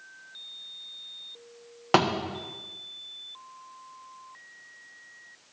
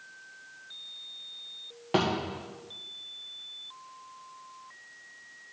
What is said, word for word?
(no speech)